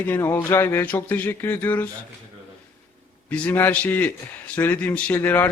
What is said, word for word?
Yine Olcay Bey'e çok teşekkür ediyoruz. Ben teşekkür ederim. Bizim her şeyi, söylediğimiz şeyleri